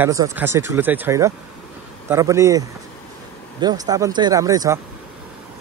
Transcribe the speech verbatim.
dinosaur खासै ठुलो चाहिँ छैन तर पनि व्यवस्थापन चाहिँ राम्रै छ